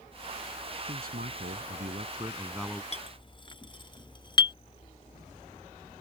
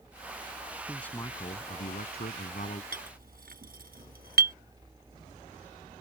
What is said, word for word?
Prince Michael of the Electorate of Valo